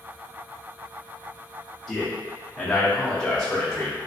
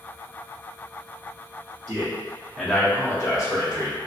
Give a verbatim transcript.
Did, and I apologize for entry.